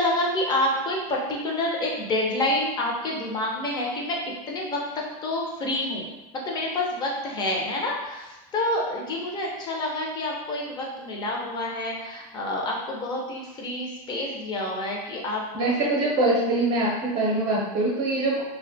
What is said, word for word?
लगा कि आपको एक पर्टिकुलर एक डेडलाइन आपके दिमाग में है कि मैं इतने वक्त तक तो फ्री हूँ, मतलब मेरे पास वक्त है है ना? तो ये मुझे अच्छा लगा कि आपको एक वक्त मिला हुआ है, अ, आपको बहुत ही फ्री स्पेस दिया हुआ है कि आप वैसे मुझे पर्सनली मैं आपके बारे में बात करूँ तो ये जो